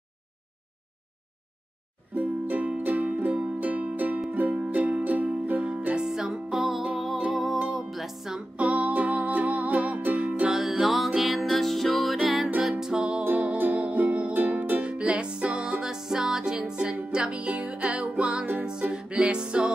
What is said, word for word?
Bless them all, bless them all, the long and the short and the tall. Bless all the sergeants and W O ones, bless all